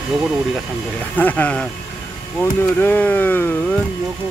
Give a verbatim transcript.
요거를 우리가 산 거야. 오늘은 요거